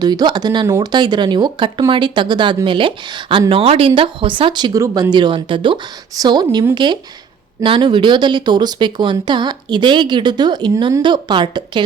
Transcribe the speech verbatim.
ಇದು ಅದನ್ನು ನೋಡ್ತಾ ಇದ್ದೀರಾ ನೀವು. ಕಟ್ ಮಾಡಿ ತೆಗೆದಾದ್ಮೇಲೆ ಆ ನಾಡಿಂದ ಹೊಸ ಚಿಗುರು ಬಂದಿರೋ ಅಂಥದ್ದು. ಸೊ ನಿಮಗೆ ನಾನು ವಿಡಿಯೋದಲ್ಲಿ ತೋರಿಸ್ಬೇಕು ಅಂತ ಇದೇ ಗಿಡದ್ದು ಇನ್ನೊಂದು ಪಾರ್ಟ್